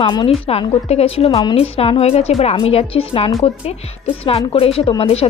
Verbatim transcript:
মামনি স্নান করতে গেছিলো, মামনি স্নান হয়ে গেছে, এবার আমি যাচ্ছি স্নান করতে। তো স্নান করে এসে তোমাদের সাথে